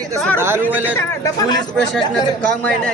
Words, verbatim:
दारूवाल्या police प्रशासनाचं काम आहे ना